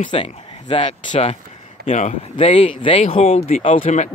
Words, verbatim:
thing that, uh, you know, they, they hold the ultimate